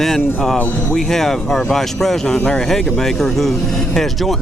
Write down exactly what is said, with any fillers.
And uh, we have our Vice President, Larry Hagemaker, who has joined